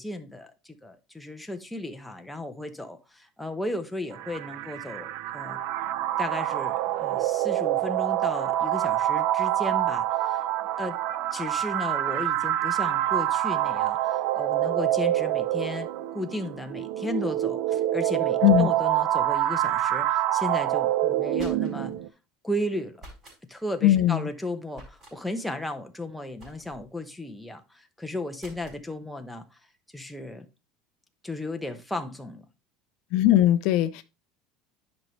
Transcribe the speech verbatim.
近的这个就是社区里哈，然后我会走，呃，我有时候也会能够走，呃，大概是呃四十五分钟到一个小时之间吧，呃，只是呢，我已经不像过去那样，呃，我能够坚持每天固定的每天都走，而且每天我嗯都能走过一个小时，现在就没有那么规律了。特别是到了嗯周末，我很想让我周末也能像我过去一样，可是我现在的周末呢，就是就是有点放纵了。嗯，对，